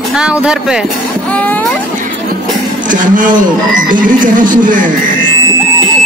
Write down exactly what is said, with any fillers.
हाँ उधर पे चैनल डिग्री चैनल सुन रहे हैं।